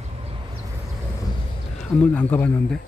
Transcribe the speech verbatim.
한번 안 가봤는데.